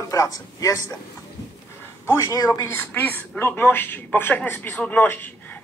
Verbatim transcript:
pracy. Jestem. Później robili spis ludności, powszechny spis ludności.